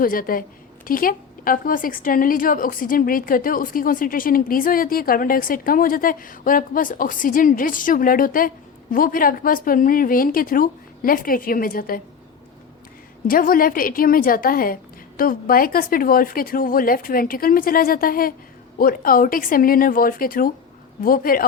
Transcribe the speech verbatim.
हो जाता है। ठीक है, आपके पास एक्सटर्नली जो आप ऑक्सीजन ब्रीथ करते हो उसकी कॉन्सेंट्रेशन इंक्रीज़ हो जाती है, कार्बन डाइऑक्साइड कम हो जाता है, और आपके पास ऑक्सीजन रिच जो ब्लड होता है वो फिर आपके पास पल्मोनरी वेन के थ्रू लेफ्ट एट्रियम में जाता है। जब वो लेफ्ट एट्रियम में जाता है तो बाइकस्पिड वॉल्व के थ्रू वो लेफ्ट वेंट्रिकल में चला जाता है, और आउटिक सेमिलुनर वॉल्व के थ्रू वो फिर